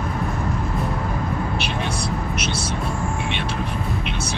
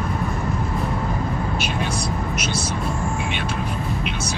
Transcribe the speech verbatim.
Через шестьсот метров.